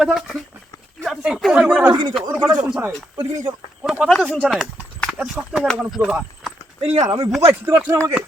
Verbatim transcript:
কোনো কথা তো শুনছে না, এত শক্ত হয়ে গেল কেন পুরো গা? এই আর আমি বুবাই খেতে পারছো না আমাকে।